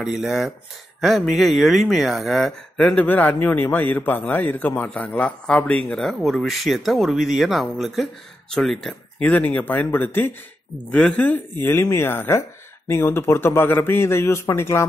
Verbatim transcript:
அடியில் மிக எளிமையாக ரெண்டு பேரும் அந்யோன்யமாக இருப்பாங்களா இருக்க மாட்டாங்களா அப்படிங்கிற ஒரு விஷயத்த ஒரு விதியை நான் உங்களுக்கு சொல்லிட்டேன். இதை நீங்கள் பயன்படுத்தி வெகு எளிமையாக நீங்கள் வந்து பொருத்தம் பார்க்குறப்பையும் இதை யூஸ் பண்ணிக்கலாம்.